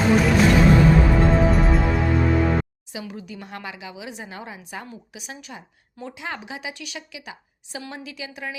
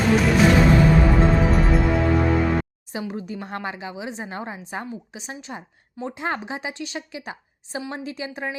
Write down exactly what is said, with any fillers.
समृद्धी महामार्गावर जनावरांचा मुक्त संचार, मोठ्या अपघाताची शक्यता. संबंधित यंत्रणे